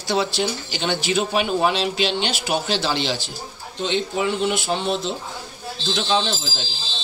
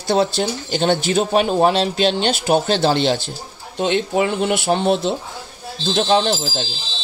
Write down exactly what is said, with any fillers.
দেখতে পাচ্ছেন এখানে জিরো পয়েন্ট ওয়ান অ্যাম্পিয়ার নিয়ে স্টক হয়ে দাঁড়িয়ে আছে। তো এই পয়েন্টগুলো সম্ভবত দুটো কারণে হয়ে থাকে।